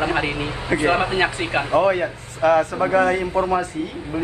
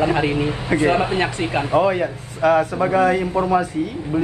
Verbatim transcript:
hari ini. Okay. Selamat menyaksikan. Oh ya, uh, sebagai informasi